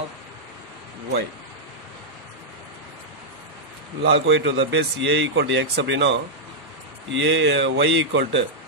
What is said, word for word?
y. Log y to the base a equal to x அப்படினா a y equal to